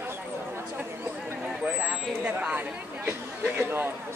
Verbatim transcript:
Comunque, il de pari.